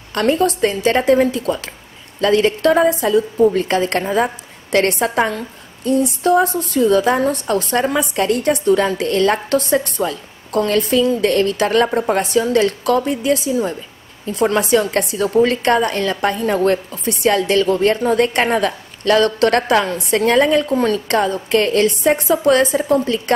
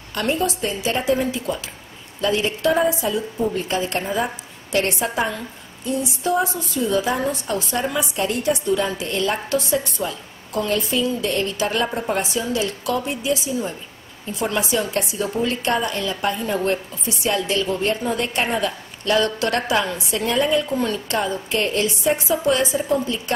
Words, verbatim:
Amigos de Entérate veinticuatro, la directora de Salud Pública de Canadá, Teresa Tan, instó a sus ciudadanos a usar mascarillas durante el acto sexual, con el fin de evitar la propagación del COVID diecinueve. Información que ha sido publicada en la página web oficial del Gobierno de Canadá. La doctora Tan señala en el comunicado que el sexo puede ser complicado